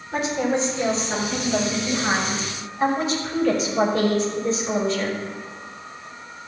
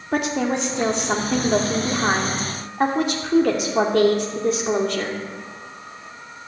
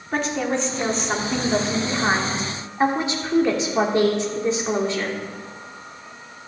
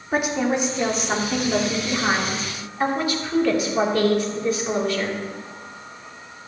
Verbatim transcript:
But there was still something lurking behind, of which Prudence forbade the disclosure.